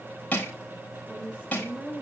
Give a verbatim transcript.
What is the matter?